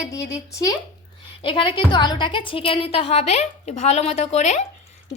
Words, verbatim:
দিয়ে দিচ্ছি। এখানে কিন্তু আলুটাকে ছেঁকে নিতে হবে ভালো মতো করে।